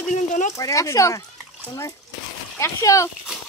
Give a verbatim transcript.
দিবেন জনক একশো একশো